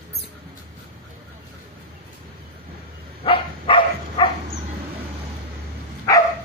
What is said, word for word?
(no speech)